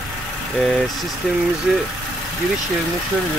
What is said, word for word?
Ee, sistemimizi giriş yerine şöyle